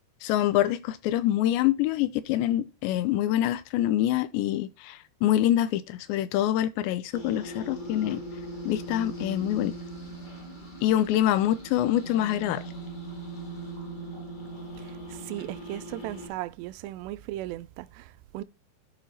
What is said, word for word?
Son bordes costeros muy amplios y que tienen eh, muy buena gastronomía y muy lindas vistas. Sobre todo Valparaíso con los cerros tiene vistas eh, muy bonitas y un clima mucho, mucho más agradable. Sí, es que eso pensaba, que yo soy muy friolenta.